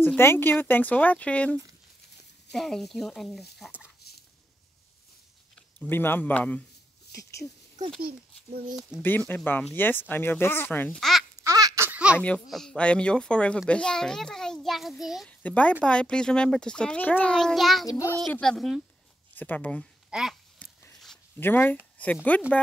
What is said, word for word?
So thank you. Thanks for watching. Thank you and Beam and Bam. Beam and Bam. Yes, I'm your best friend. I'm your I am your forever best friend. Bye bye. Please remember to subscribe. C'est pas bon. C'est pas bon. Jemai, say goodbye.